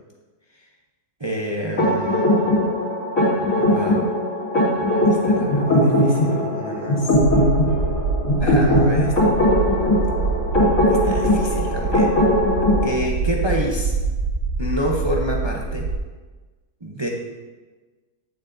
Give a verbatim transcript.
Eh, wow, está muy difícil. Una más. Ah, a ver esto. Está difícil también. Eh, ¿Qué país no forma parte de